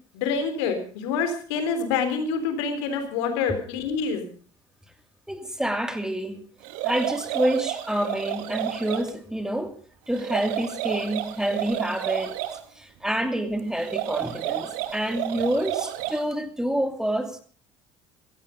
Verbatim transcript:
Drink it. Your skin is begging you to drink enough water, please. Exactly. I just wish, I mean, and here's, you know, to healthy skin, healthy habits, and even healthy confidence. And here's to the two of us